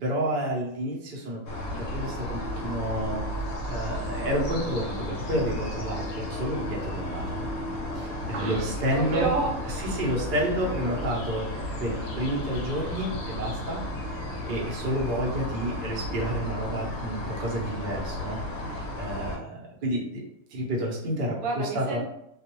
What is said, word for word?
Però all'inizio sono davvero stato un pochino ehm, ero un po' improvvido perché poi avevo tra l'altro solo un biglietto d'andata. Ehm, lo Ah, ecco stendo però sì, sì, lo stendo prenotato per i primi tre giorni e basta, e e solo voglia di respirare una roba un qualcosa di diverso, no, ehm, quindi ti ti ripeto, la spinta era proprio Guarda mi sen stata